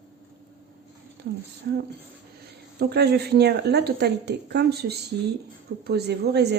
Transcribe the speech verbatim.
Comme ça. Donc là, je vais finir la totalité comme ceci. Vous posez vos réserves.